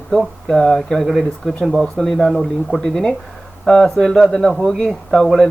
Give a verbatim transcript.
ಕೆಳಗಡೆ ಡಿಸ್ಕ್ರಿಪ್ಷನ್ ಬಾಕ್ಸ್ನಲ್ಲಿ ನಾನು ಲಿಂಕ್ ಕೊಟ್ಟಿದ್ದೀನಿ. ಸೊ ಎಲ್ಲರೂ ಅದನ್ನು ಹೋಗಿ ತಾವುಗಳ